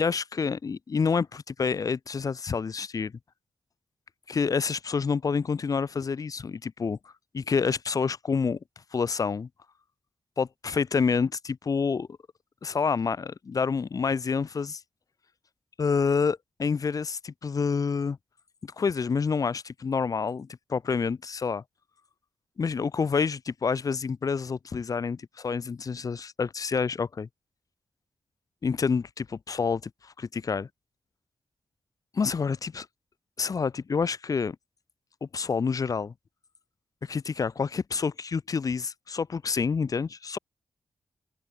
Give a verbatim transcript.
acho que, e e não é por tipo, a a inteligência artificial de existir que essas pessoas não podem continuar a fazer isso. E tipo, e que as pessoas como população pode perfeitamente, tipo, sei lá, ma- dar um- mais ênfase eh, em ver esse tipo de, de coisas, mas não acho tipo normal, tipo, propriamente, sei lá. Imagina, o que eu vejo, tipo, às vezes empresas a utilizarem tipo só as inteligências artificiais, ok. Entendo, tipo, o pessoal, tipo, criticar. Mas agora, tipo, sei lá, tipo, eu acho que o pessoal, no geral, a criticar qualquer pessoa que utilize só porque sim, entendes? Só